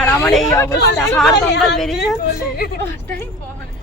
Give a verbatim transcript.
আর আমার এই অবস্থা, হাড় কঙ্কাল বেরিয়ে যাচ্ছে।